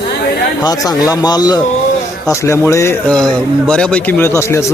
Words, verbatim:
हा चांगला माल असल्यामुळे बऱ्यापैकी मिळत असल्याचं